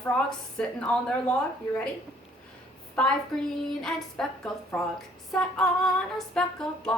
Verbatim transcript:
Frogs sitting on their log. You ready? Five green and speckled frogs sat on a speckled log.